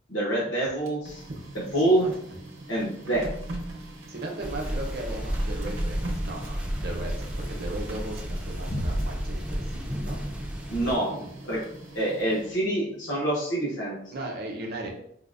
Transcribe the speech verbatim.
The Red Devils, The Pool, and Death. Si no estoy mal, creo que hablamos de Red Devils. No, no, de Red, porque de Red Devils si no estoy mal era Manchester City, ¿no? No, eh, el City son los Citizens. No, eh, United.